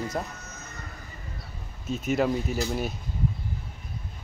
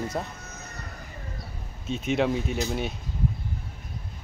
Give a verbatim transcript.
हुन्छ। तिथि र मितिले पनि